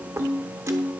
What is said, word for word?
(no speech)